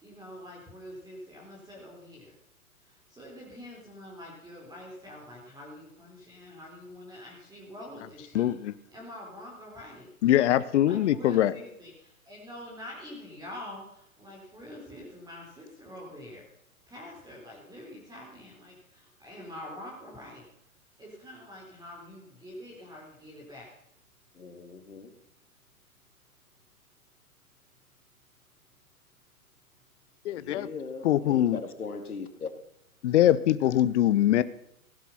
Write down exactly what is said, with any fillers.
You know, like for instance, I'm gonna settle here. So it depends on like your lifestyle, like how you function, how you wanna actually roll with this shit. Absolutely. Am I wrong or right? You're Like absolutely for real, correct. seriously. And no, not even y'all. Like for real, seriously, my sister over there, pastor, like literally tap in. Like, am I wrong or right? It's kind of like how you give it, how you get it back. Hmm. Yeah, there are people who there are people who do